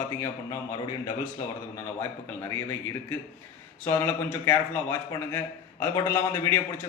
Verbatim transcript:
பார்த்தீங்க அப்படின்னா மறுபடியும் டபுள்ஸில் வரதுக்குண்டான வாய்ப்புகள் நிறையவே இருக்குது. ஸோ அதனால் கொஞ்சம் கேர்ஃபுல்லாக வாட்ச் பண்ணுங்கள். அது மட்டும் இல்லாமல் அந்த வீடியோ பிடிச்ச